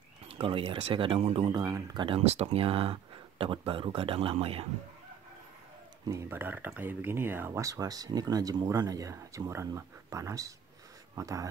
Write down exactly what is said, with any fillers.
Kalau I R C kadang untung-untungan, kadang stoknya dapat baru, kadang lama ya. Nih pada retak kayak begini ya was-was. Ini kena jemuran aja, jemuran panas matahari.